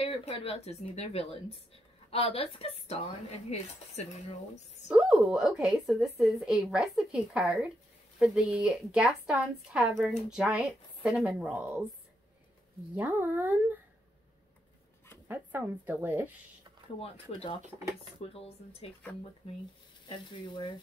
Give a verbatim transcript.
Favorite part about Disney, they're villains. Uh, that's Gaston and his cinnamon rolls. Ooh, okay, so this is a recipe card for the Gaston's Tavern Giant Cinnamon Rolls. Yum! That sounds delish. I want to adopt these squiggles and take them with me everywhere.